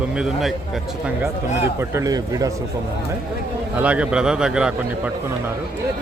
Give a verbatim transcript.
తొమ్మిది ఉన్నాయి ఖచ్చితంగా, తొమ్మిది పట్టులు బీడా సూపంలో ఉన్నాయి. అలాగే బ్రదర్ దగ్గర కొన్ని పట్టుకుని ఉన్నారు.